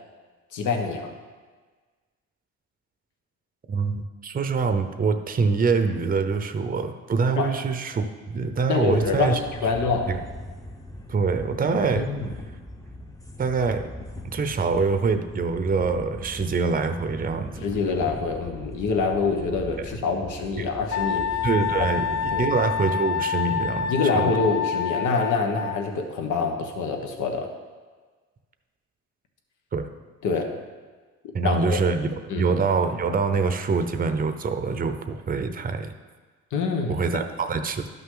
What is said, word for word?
几百米啊？嗯，说实话，我我挺业余的，就是我不太会去数，但是那有我在小人让你圈吗？对，我大概大概最少我也会有一个十几个来回这样子。十几个来回，嗯，一个来回我觉得至少五十米、二十米，对对对，一个来回就五十米这样子，一个来回就差不多。五十米，那那那还是个很棒，不错的，不错的。对，对，平常就是然后游游嗯到游到那个树，基本就走了，就不会太不会嗯。再跑再吃。